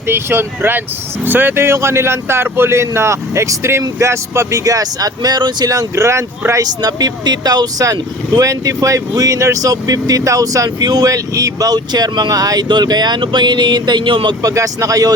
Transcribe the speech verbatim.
Station branch. So ito yung kanilang tarpaulin na extreme gas pabigas at meron silang grand prize na fifty thousand, twenty-five winners of fifty thousand fuel e-voucher mga idol. Kaya ano pang hinihintay nyo, magpagas na kayo.